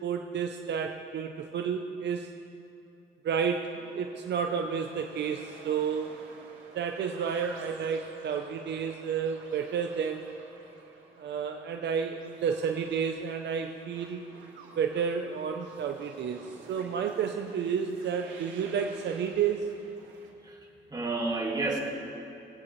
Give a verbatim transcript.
put this that beautiful is bright. It's not always the case. So that is why I like cloudy days uh, better than uh, and I the sunny days, and I feel better on cloudy days. So my question to you is that do you like sunny days? Uh, yes,